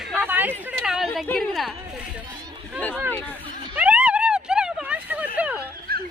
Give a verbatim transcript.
రావాలి దగ్గరికి రా.